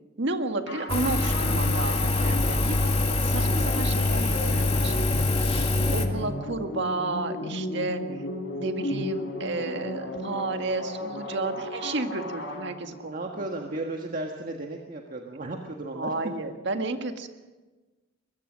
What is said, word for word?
Ne olabilir? Anı oluşturmam lazım kendime. Saçma sapan şeyler yapmaya başladım. Okula kurbağa, işte, ne bileyim, eee, fare, solucan, her şeyi götürdüm herkesi Ne koklattım. yapıyordun? Biyoloji dersine denek mi yapıyordun? Ne yapıyordun onlarla? Hayır. Ben en kötüsü